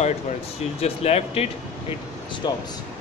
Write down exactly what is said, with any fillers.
How it works, you just left it, it stops.